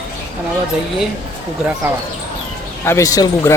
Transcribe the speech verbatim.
અને હવે જઈએ ઘૂઘરા ખાવા. આ સ્પેશિયલ ઘૂઘરા